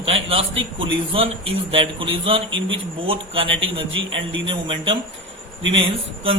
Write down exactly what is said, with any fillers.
Okay, elastic collision is that collision in which both kinetic energy and linear momentum remains constant.